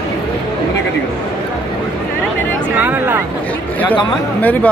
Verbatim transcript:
मेरी बात